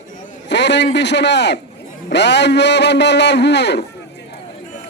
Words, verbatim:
foreign Biswanath রাজবান্ডার Lalpur